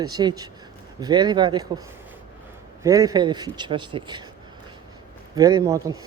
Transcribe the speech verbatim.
It's very, very cool. Very, very futuristic. Very modern.